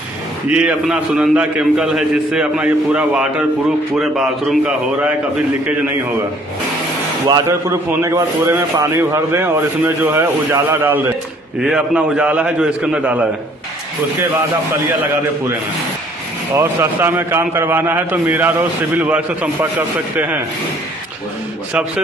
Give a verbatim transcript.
ये अपना सुनंदा केमिकल है, जिससे अपना ये पूरा वाटर प्रूफ पूरे बाथरूम का हो रहा है, कभी लीकेज नहीं होगा। वाटर प्रूफ होने के बाद पूरे में पानी भर दें और इसमें जो है उजाला डाल दें। ये अपना उजाला है जो इसके अंदर डाला है। उसके बाद आप तलिया लगा दें पूरे में। और सस्ता में काम करवाना है तो मीरा रोड सिविल वर्क से संपर्क कर सकते हैं। सबसे